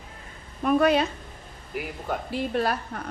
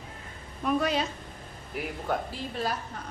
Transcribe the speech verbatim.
Monggo ya. Dibuka. Dibelah.